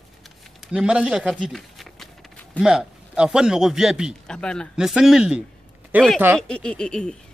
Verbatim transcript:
ni maranji ka carte de ma a fa numéro V I P abana ne cinq mille e ta eh eh eh